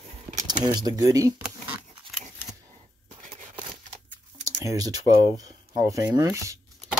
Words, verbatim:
Here's the goodie. Here's the twelve Hall of Famers.